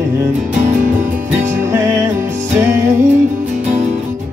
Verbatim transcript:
Teacher man say